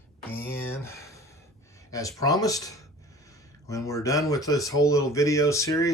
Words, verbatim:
And as promised, when we're done with this whole little video series,